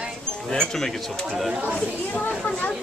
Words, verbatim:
You have to make it so clear.